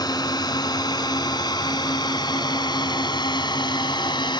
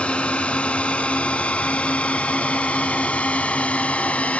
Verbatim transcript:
(no speech)